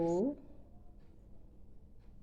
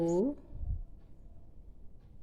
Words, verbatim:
two